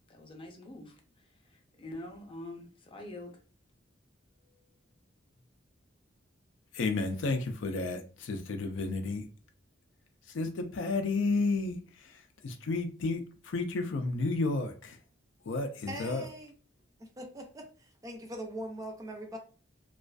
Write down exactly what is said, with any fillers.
that was a nice move, you know? Um, so I yield. Amen. Thank you for that, Sister Divinity. Sister Patty, the street de- preacher from New York. What is hey. up? Thank you for the warm welcome, everybody.